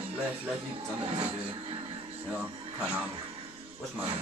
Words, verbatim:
Vielleicht, vielleicht liegt es an der C D. Ja, keine Ahnung. Was mal.